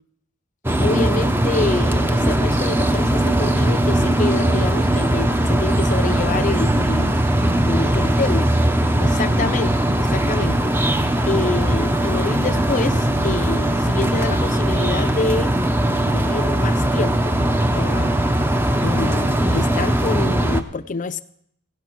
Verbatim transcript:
O evento de São Cristóvão, eu sei que também que sobrellevar en, en tema. Exactamente, exactamente. Y, y morir después, y si bien te da la posibilidad de vivir más tiempo y estar con, porque no es